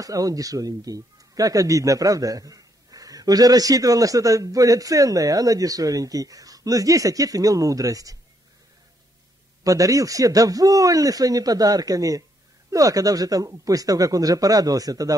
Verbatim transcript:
А он дешевенький. Как обидно, правда? Уже рассчитывал на что-то более ценное, а оно дешевенький. Но здесь отец имел мудрость. Подарил, все довольны своими подарками. Ну, а когда уже там, после того, как он уже порадовался, тогда